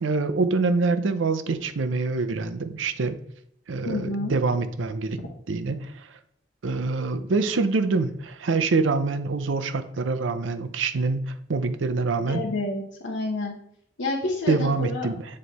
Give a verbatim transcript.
E, o dönemlerde vazgeçmemeyi öğrendim. İşte e, Hı hı. devam etmem gerektiğini. E, ve sürdürdüm. Her şeye rağmen, o zor şartlara rağmen, o kişinin mobbinglerine rağmen Evet, aynen. Yani bir süreden devam ettim. sonra